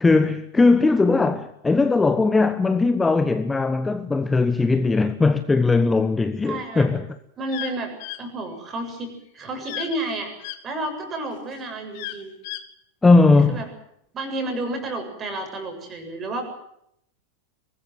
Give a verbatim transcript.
คือคือพี่รู้สึกว่าไอ้เรื่องตลกพวกเนี้ยมันที่เราเห็นมามันก็บันเทิงชีวิตดีนะมันเทิงเริงรมย์ดีใช่แบบมันเป็นแบบโอ้โหเขาคิดเขาคิดได้ไงอ่ะแล้วเราก็ตลกด้วยนะจริงเออๆคือแบบบางทีมันดูไม่ตลกแต่เราตลกเฉยเลยหรือว่า